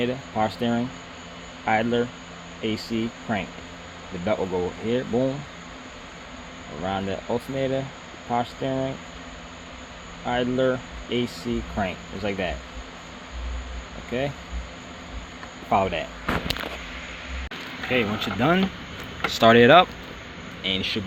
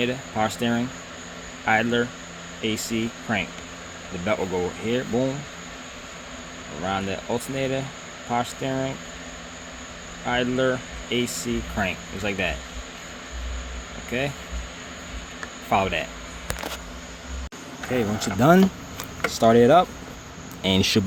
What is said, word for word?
Power steering, idler, A C, crank. The belt will go here, boom, around the alternator, power steering, idler, A C, crank, just like that. Okay, follow that. Okay, once you're done, start it up and you should